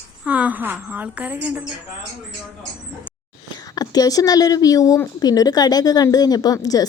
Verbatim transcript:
ആഹാ ആൾക്കാരൊക്കെ ഉണ്ടല്ലോ. അത്യാവശ്യം നല്ലൊരു വ്യൂവും പിന്നെ ഒരു കടയൊക്കെ കണ്ടു കഴിഞ്ഞപ്പം ജസ്റ്റ്